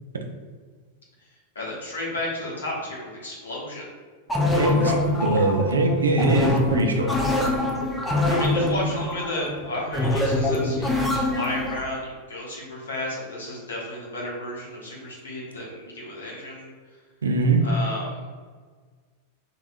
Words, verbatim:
And then straight back to the top tier with Explosion. And Pig is pretty short. I mean, just watching the way the upgrade licenses fly around, you go super fast. Like, this is definitely the better version of super speed than you get with engine. Mm-hmm. Um,